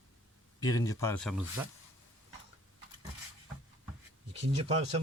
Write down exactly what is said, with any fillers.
Birinci parçamızda. İkinci parçamız